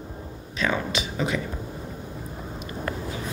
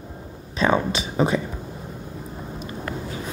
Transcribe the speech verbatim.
Pound. Okay.